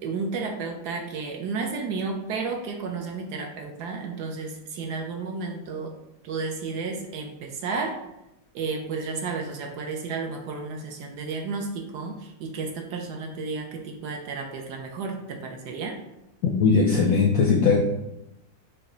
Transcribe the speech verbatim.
un terapeuta que no es el mío, pero que conoce a mi terapeuta. Entonces, si en algún momento tú decides empezar, eh, pues ya sabes, o sea, puedes ir a lo mejor a una sesión de diagnóstico y que esta persona te diga qué tipo de terapia es la mejor, ¿te parecería? Uy, excelente, sí te